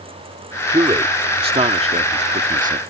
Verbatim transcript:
Curate, astonished at his quickness